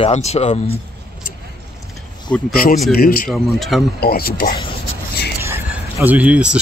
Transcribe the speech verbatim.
Bernd, ähm, guten Tag, schon sehr geehrte Damen und Herren. Oh, super. Also hier ist es